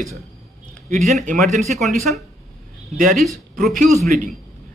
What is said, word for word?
It is an emergency condition. There is profuse bleeding.